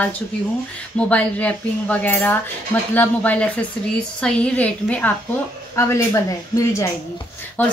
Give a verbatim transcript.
डाल चुकी हूँ। मोबाइल रैपिंग वगैरह मतलब मोबाइल एसेसरीज सही रेट में आपको अवेलेबल है, मिल जाएगी। और